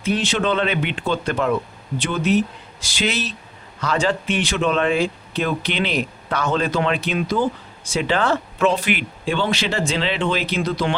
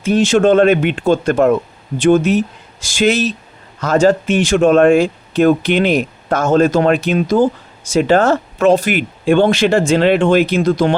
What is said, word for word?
তিনশো ডলারে বিট করতে পারো। যদি সেই হাজার তিনশো ডলারে কেউ কেনে তাহলে তোমার কিন্তু সেটা প্রফিট এবং সেটা জেনারেট হয়ে কিন্তু তোমার